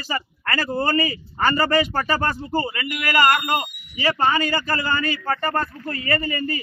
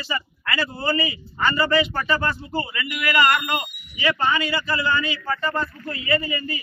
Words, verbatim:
sir ఆయనకు only Andhra Pradesh పట్టా pass book రెండు వేల ఆరులో ఏ పాన్ ఇరక్కలు కానీ పట్టా పాస్ బుక్ ఏది లేని